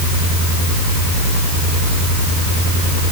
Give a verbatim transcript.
(no speech)